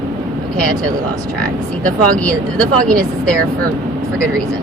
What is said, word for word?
Okay, I totally lost track. See, the foggy, the fogginess is there for, for good reason.